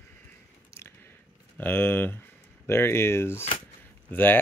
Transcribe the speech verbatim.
Uh, there is that.